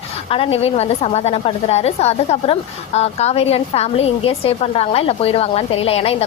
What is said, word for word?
ஆனால் நிவின் வந்து சமாதானப்படுத்துறாரு. ஸோ அதுக்கப்புறம் காவேரி அண்ட் ஃபேமிலி இங்கேயே ஸ்டே பண்ணுறாங்களா இல்லை போயிடுவாங்களான்னு தெரியல. ஏன்னா இந்த